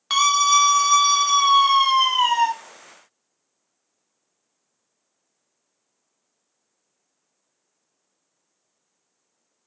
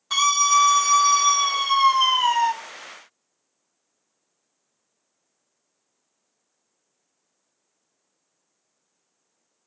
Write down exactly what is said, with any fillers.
(no speech)